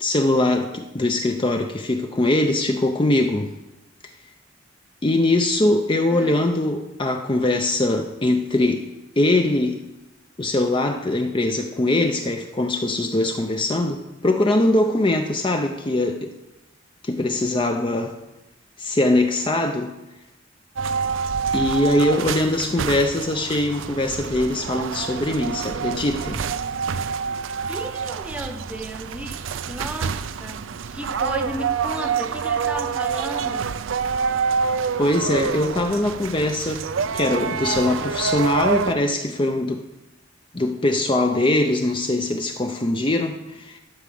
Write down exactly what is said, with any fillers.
celular do escritório que fica com eles ficou comigo. E nisso, eu olhando a conversa entre ele, o celular da empresa com eles, que é como se fossem os dois conversando, procurando um documento, sabe, que, que precisava ser anexado. E aí, eu, olhando as conversas, achei uma conversa deles falando sobre mim, você acredita? Meu Deus, nossa, que coisa, me conta, o que ele estava falando? Pois é, eu estava na conversa que era do celular profissional e parece que foi um do, do pessoal deles, não sei se eles se confundiram.